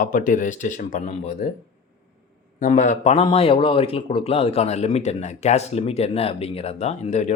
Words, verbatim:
property registration பண்ணும்போது நம்ம பணமாக எவ்வளோ வரைக்கும் கொடுக்கலாம், அதுக்கான லிமிட் என்ன, கேஷ் லிமிட் என்ன அப்படிங்கிறது தான் இந்த வீடியோ